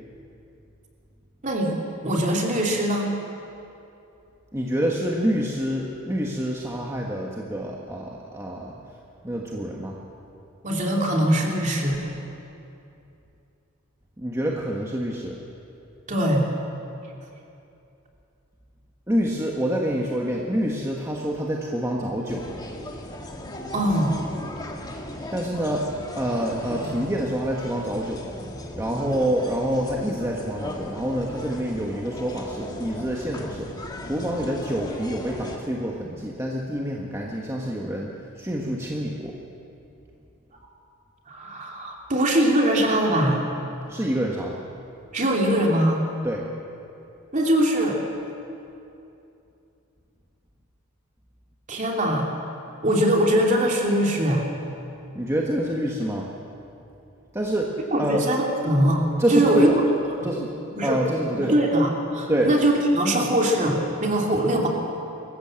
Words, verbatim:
那你我觉得是律师呢？你觉得是律师律师杀害的这个呃呃那个主人吗？我觉得可能是律师。你觉得可能是律师？对。律师，我再跟你说一遍，律师他说他在厨房找酒。哦。但是呢，呃呃，停电的时候他在厨房找酒，然后然后他一直在厨房找酒，然后呢，他这里面有一个说法是，已知的线索是，厨房里的酒瓶有被打碎过的痕迹，但是地面很干净，像是有人迅速清理过。不是一个人杀的吧？是一个人杀的。只有一个人吗？对。那就是，天哪！我觉得，我觉得真的是律师。你觉得真的是律师吗？但是呃，这是不对的，这是呃，这是不对的。对的。对。那就只能是护士，那个护那个保。